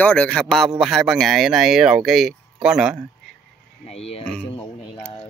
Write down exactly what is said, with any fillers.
có được ba hai ba ngày nay đầu cây có nữa này. Ừ. Sương mù này là